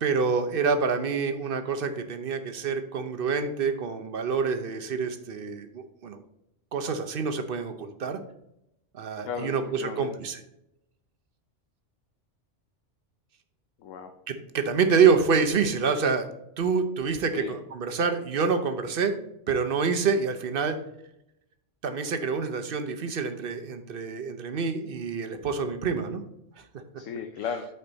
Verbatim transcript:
pero era para mí una cosa que tenía que ser congruente con valores de decir, este, bu- bueno, cosas así no se pueden ocultar, ah, y yo Claro, no puedo ser definitivamente. cómplice. Wow. Que, que también te digo, fue difícil, ¿ah? O sea, tú tuviste que co- Sí, conversar, yo no conversé, pero no hice, y al final también se creó una situación difícil entre, entre, entre mí y el esposo de mi prima, ¿no? sí, claro.